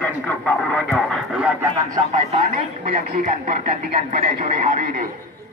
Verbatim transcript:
untuk Pak Uronyo. Ya, jangan sampai panik menyaksikan pertandingan pada sore hari ini.